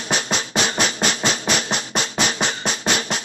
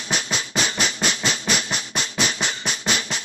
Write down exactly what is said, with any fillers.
(no speech)